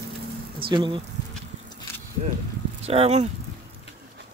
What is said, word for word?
Let's give him a look. Yeah. It's all right one.